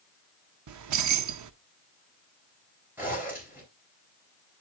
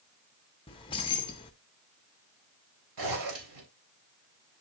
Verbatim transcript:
(no speech)